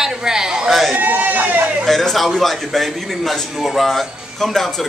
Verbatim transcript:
Hey, hey, that's how we like it, baby. You need a nice new ride. Come down to the